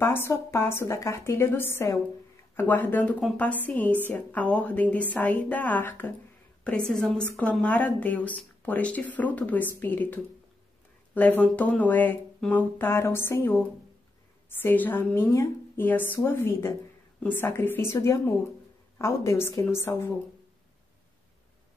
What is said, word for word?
passo a passo da cartilha do céu, aguardando com paciência a ordem de sair da arca, precisamos clamar a Deus por este fruto do Espírito. Levantou Noé um altar ao Senhor. Seja a minha e a sua vida um sacrifício de amor ao Deus que nos salvou.